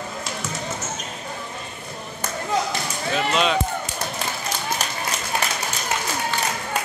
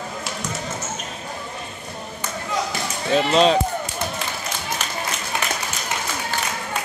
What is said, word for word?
Good luck.